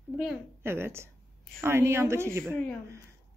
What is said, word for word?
Buraya mı? Evet. Şuraya, aynı yandaki gibi. Şuraya mı?